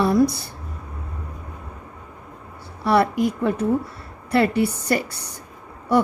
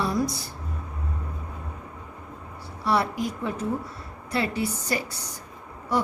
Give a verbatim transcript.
arms are equal to thirty-six.